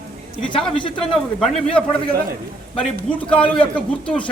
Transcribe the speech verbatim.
ఇది చాలా విచిత్రంగా ఉంది. బండి మీద పడదు కదా, మరి బూట్ కాలు యొక్క గుర్తు